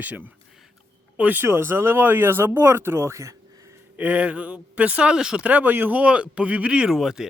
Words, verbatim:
Ось що, заливаю я забор трохи. Писали, що треба його повібрірувати.